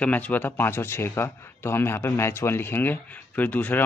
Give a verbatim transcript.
का मैच हुआ था पाँच और छः का, तो हम यहाँ पे मैच वन लिखेंगे। फिर दूसरे